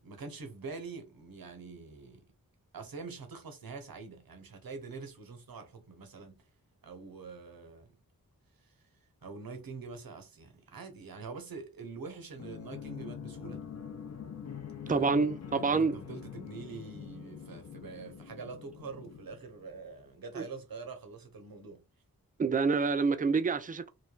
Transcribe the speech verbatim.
ما كانش في بالي يعني، اصل هي مش هتخلص نهايه سعيده يعني، مش هتلاقي دينيريس وجون سنو على الحكم مثلا، او او النايت كينج مثلا. اصل يعني عادي يعني، هو بس الوحش ان النايت كينج مات بسهوله. طبعا طبعا فضلت تبني لي في في حاجه لا تقهر، وفي الاخر جت عيله صغيره خلصت الموضوع. ده انا لما كان بيجي على الشاشه